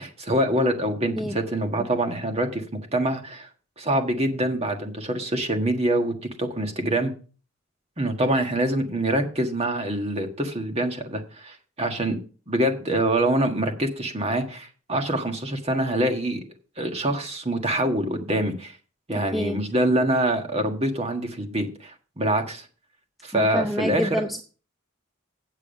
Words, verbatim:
سواء ولد أو بنت، أكيد. بالذات إنه بقى طبعًا إحنا دلوقتي في مجتمع صعب جدًا بعد انتشار السوشيال ميديا والتيك توك والإنستجرام، إنه طبعًا إحنا لازم نركّز مع ال الطفل اللي بينشأ ده، عشان بجد آآ لو أنا ما ركّزتش معاه عشرة، خمستاشر سَنة هالاقي آآ شخص متحوّل قدّامي، يعني أكيد. مش ده اللي أنا ربيته عندي في البيت، بالعكس. ففي فاهماك جدًا الآخر بص